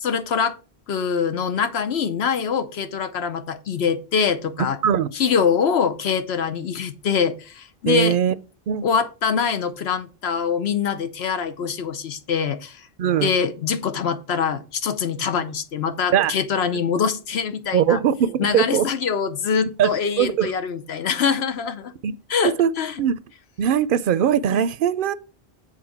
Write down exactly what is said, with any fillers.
それトラックの中に苗を軽トラからまた入れてとか、うん。肥料を軽トラに入れて、で、えー、終わった苗のプランターをみんなで手洗いゴシゴシして、うん。で、じゅっこ溜まったら一つに束にして、またあ、軽トラに戻してみたいなお流れ作業をずっと永遠とやるみたいな。なんかすごい大変な